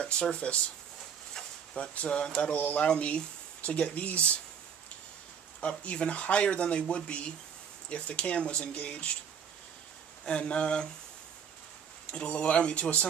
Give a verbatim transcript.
surface. But uh, that'll allow me to get these up even higher than they would be if the cam was engaged. And uh, it'll allow me to assemble